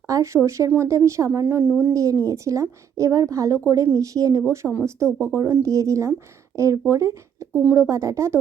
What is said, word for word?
আর সর্ষের মধ্যে আমি সামান্য নুন দিয়ে নিয়েছিলাম। এবার ভালো করে মিশিয়ে নেব, সমস্ত উপকরণ দিয়ে দিলাম। এরপরে কুমড়ো পাতাটা